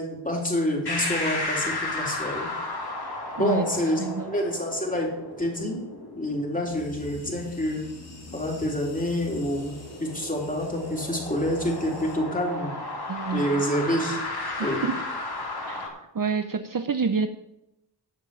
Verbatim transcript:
battu, transformé, passer toute la soirée. Bon, c'est l'essentiel a été dit. Et là, je, je retiens que pendant tes années où tu sortais dans ton cursus scolaire, tu étais plutôt calme et réservé. Oui, ouais, ça, ça fait du bien.